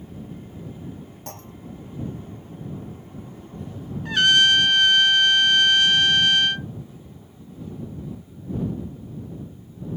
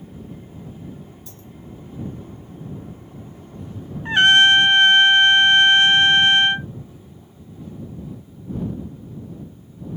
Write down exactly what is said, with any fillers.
(no speech)